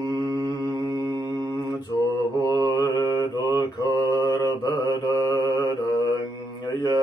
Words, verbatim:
Zo